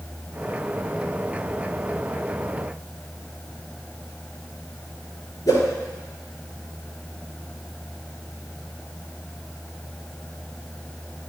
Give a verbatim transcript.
(no speech)